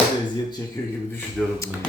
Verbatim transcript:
eziyet çekiyor gibi düşünüyorum bunu.